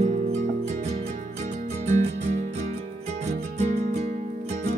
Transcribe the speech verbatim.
(no speech)